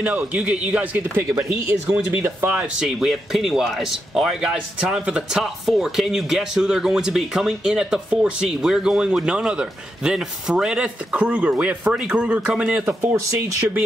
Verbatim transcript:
No, you get, you guys get to pick it, but he is going to be the five seed. We have Pennywise. All right, guys, time for the top four. Can you guess who they're going to be? Coming in at the four seed, we're going with none other than Freddy Krueger. We have Freddy Krueger coming in at the four seed. Should be